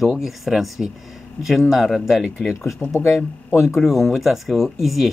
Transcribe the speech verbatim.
долгих странствий. Дженнара дали клетку с попугаем, он клювом вытаскивал из